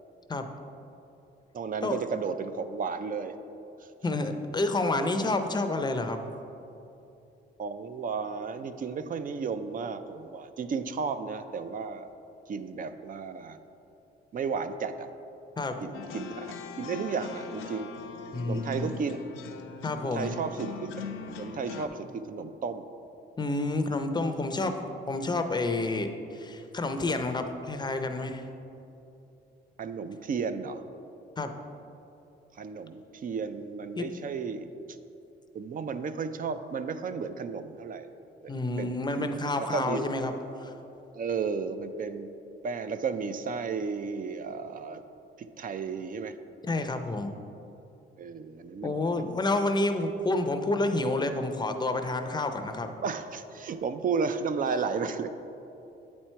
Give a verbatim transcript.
ครับนอกนั้นก็จะกระโดดเป็นของหวานเลยเอ้ยของหวานนี่ชอบชอบอะไรเหรอครับของหวานจริงๆไม่ค่อยนิยมมากของหวานจริงๆชอบนะแต่ว่ากินแบบว่าไม่หวานจัดอ่ะครับกินกินได้กินได้ทุกอย่างอ่ะจริงอืๆขนมไทยก็กินมครับผม ขนมไทยชอบสุดคือขนมไทยชอบสุดคือขนมต้มอืมขนมต้มผมชอบผมชอบไอ้ขนมเทียนครับคล้ายๆกันไหมขนมเทียนเนาะครับขนมเทียนมันที่ไม่ใช่ผมว่ามันไม่ค่อยชอบมันไม่ค่อยเหมือนขนมเท่าไหร่มันอืมเป็นมันเป็นคาวคาวแล้วก็มีใช่ไหมครับเออมันเป็นแป้งแล้วก็มีไส้เอ่อพริกไทยใช่ไหมใช่ครับผมเอออันนั้นโอ้มันมันวันนี้วันนี้พูดผมพูดแล้วหิวเลยผมขอตัวไปทานข้าวก่อนนะครับผมพูดแล้วน้ำลายไหลไปเลย